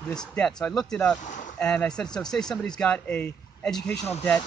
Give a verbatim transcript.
this debt. So I looked it up and I said, so say somebody's got a educational debt